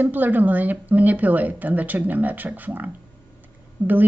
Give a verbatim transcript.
simpler to manip- manipulate than the trigonometric form. Believe